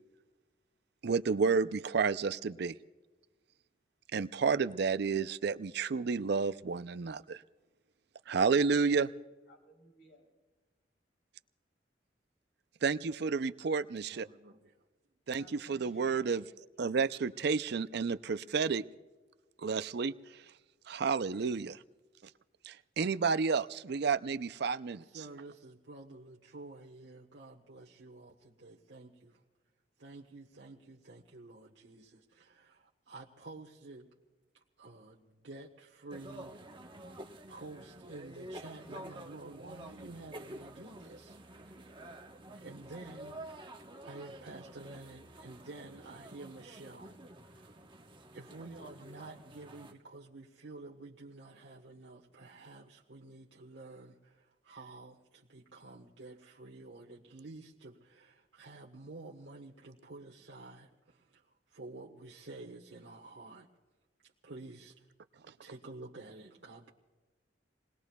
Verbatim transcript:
what the word requires us to be. And part of that is that we truly love one another. Hallelujah. Thank you for the report, Michelle. Thank you for the word of, of exhortation and the prophetic, Leslie. Hallelujah. Anybody else? We got maybe five minutes. Sir, this is Brother LaTroy here. God bless you all today. Thank you. Thank you, thank you, thank you, Lord Jesus. I posted a debt-free post in the chat. And then I hear Pastor Leonard, and then I hear Michelle. If we are not giving because we feel that we do not have enough, perhaps we need to learn how to become debt-free, or at least to have more money to put aside for what we say is in our heart. Please take a look at it. God